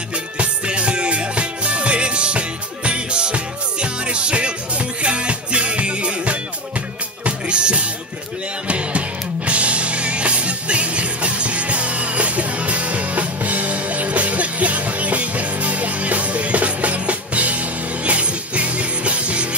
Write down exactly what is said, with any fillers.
теперь ты сделаешь выше, выше, все решил, уходи. Решаю проблемы. Если ты не скажешь да, такая ясная ты. Если ты не скажешь